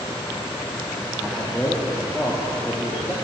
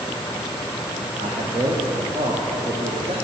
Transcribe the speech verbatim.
Oke, oh,